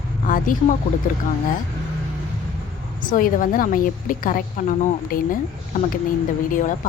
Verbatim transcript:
அதிகமாக கொடுத்துருக்காங்க. ஸோ இதை வந்து நம்ம எப்படி கரெக்ட் பண்ணணும் அப்படின்னு நமக்கு இந்த இந்த வீடியோவில்